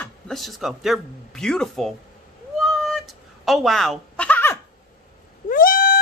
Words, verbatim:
Let's just go. They're beautiful. What? Oh, wow.